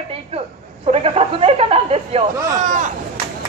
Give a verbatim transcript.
ていく、それが革命家なんですよ。